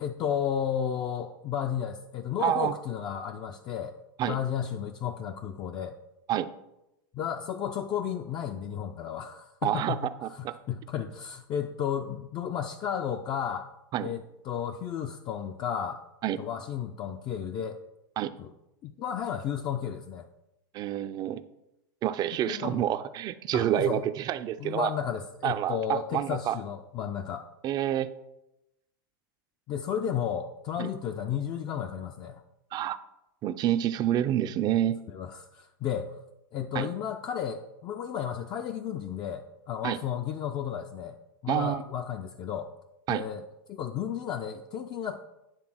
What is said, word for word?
えっと、バージニアです。えっと、ノーフォークっていうのがありまして、はい。バージニア州の一番大きな空港で、はい。だ、そこ直行便ないんで、日本からは。あやっぱり、えっと、ど、まあ、シカゴか、はい。えっと、ヒューストンか、えっと、はい。ワシントン経由ではい。行く。一番早いのはヒューストン経由ですね。えー、すいません。ヒューストンも地図あ、が描けて嘘。ないんですけど、真んま中です。えあ、まあ、っと、あ、真テキサス州ん中。の真ん中。えで、それでも、トー、はい。ランジットで言ったらにじゅうじかんぐらいかかりますね。あ、もう一日潰れるんですね。作ります。で、えっと、はい。今、彼、もうもう今言いました退役軍人で、あの、そはい。の義理の弟がですね、まだあ若いんですけど、あ、はい。で、結構軍人なんで、転勤が